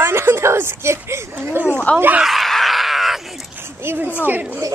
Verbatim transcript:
I know that was scary. Oh, oh. Even scared me.